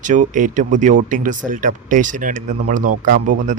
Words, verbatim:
ഏറ്റവും പുതിയ voting result അപ്ഡേഷനാണ് ഇന്ന് നമ്മൾ നോക്കാൻ പോകുന്നത്.